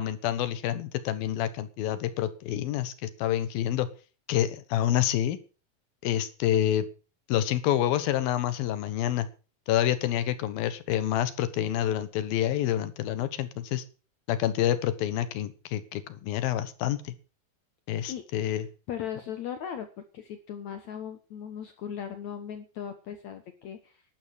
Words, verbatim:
aumentando ligeramente también la cantidad de proteínas que estaba ingiriendo, que aún así, este, los cinco huevos eran nada más en la mañana. Todavía tenía que comer eh, más proteína durante el día y durante la noche, entonces la cantidad de proteína que, que, que comía era bastante. Este... Sí, pero eso es lo raro, porque si tu masa muscular no aumentó a pesar de que